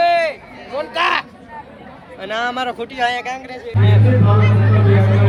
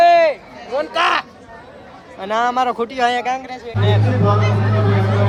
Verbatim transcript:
અને અમારો ખૂટી કાંગ્રેસ